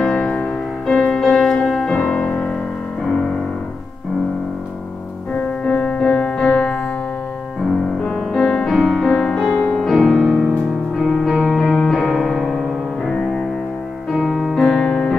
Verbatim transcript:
(no speech)